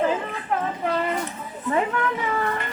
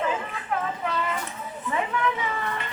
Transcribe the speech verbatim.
Bye, Mano!